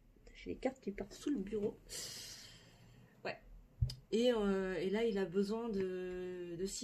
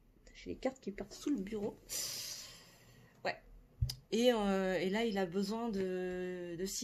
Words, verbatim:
J'ai les cartes qui partent sous le bureau. Ouais. Et, euh, et là, il a besoin de, de